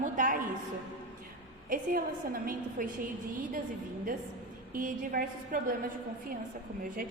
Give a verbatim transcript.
mudar isso. Esse relacionamento foi cheio de idas e vindas e diversos problemas de confiança, como eu já